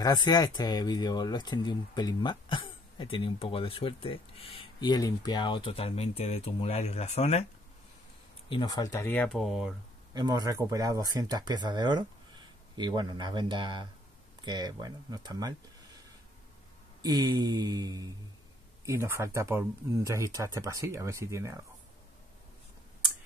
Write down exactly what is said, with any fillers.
Gracias, este vídeo lo extendí un pelín más, he tenido un poco de suerte y he limpiado totalmente de tumularios la zona y nos faltaría por... hemos recuperado doscientas piezas de oro y bueno, unas vendas que bueno, no están mal y, y nos falta por registrar este pasillo, a ver si tiene algo.